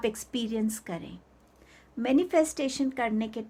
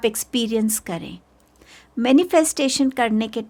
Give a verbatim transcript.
Experience करें। Manifestation करने के